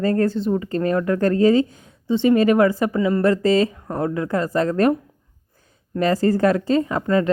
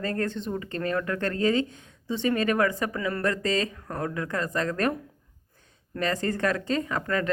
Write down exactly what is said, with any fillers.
ਕਿ ਅਸੀਂ ਸੂਟ ਕਿਵੇਂ ਆਰਡਰ ਕਰੀਏ ਜੀ। ਤੁਸੀਂ ਮੇਰੇ WhatsApp ਨੰਬਰ 'ਤੇ ਆਰਡਰ ਕਰ ਸਕਦੇ ਹੋ, ਮੈਸੇਜ ਕਰਕੇ ਆਪਣਾ